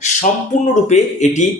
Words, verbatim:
সম্পূর্ণরূপে এটি